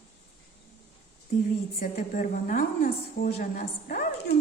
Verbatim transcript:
Дивіться, тепер вона у нас схожа на справжню